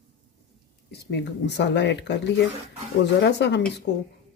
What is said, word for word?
इसमें मसाला ऐड कर लिया और ज़रा सा हम इसको